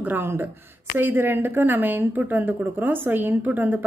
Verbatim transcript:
ground. So இது ரெண்டுக்கு நம்ம input வந்து கொடுக்கிறோம். So input வந்து